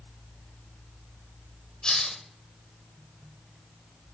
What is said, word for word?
(no speech)